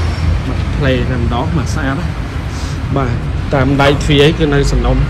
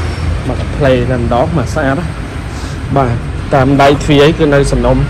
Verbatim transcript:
mặt play làm đó mà xa đó bà tạm đây thủy ấy cái nơi sầm nông